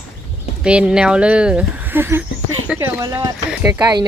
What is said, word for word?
เป็นแนวเลอเกือบมารอดใกล้ๆ